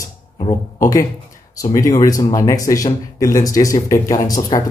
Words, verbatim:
bro. Okay, so meeting you very soon in my next session. Till then, stay safe, take care, and subscribe to